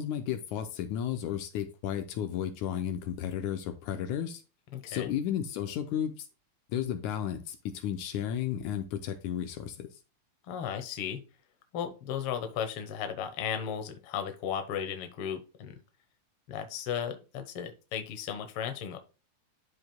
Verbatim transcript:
might give false signals or stay quiet to avoid drawing in competitors or predators. So Okay. even in social groups, there's a balance between sharing and protecting resources. Oh, I see. Well, those are all the questions I had about animals and how they cooperate in a group, and that's uh that's it. Thank you so much for answering them.